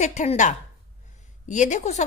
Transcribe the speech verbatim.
से ठंडा। ये देखो सब